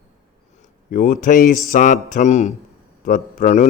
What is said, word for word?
యూథైः సార్థం త్వత్ప్రణునాదయేత్